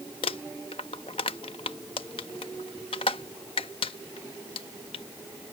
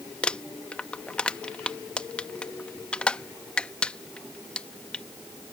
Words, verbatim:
(no speech)